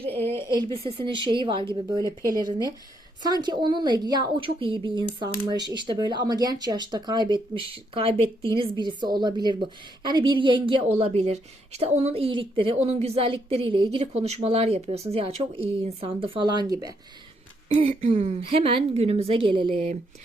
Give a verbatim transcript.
elbisesinin şeyi var gibi, böyle pelerini. Sanki onunla ilgili, ya o çok iyi bir insanmış işte böyle ama genç yaşta kaybetmiş, kaybettiğiniz birisi olabilir bu. Yani bir yenge olabilir. İşte onun iyilikleri, onun güzellikleriyle ilgili konuşmalar yapıyorsunuz. Ya çok iyi insandı falan gibi. Hemen günümüze gelelim.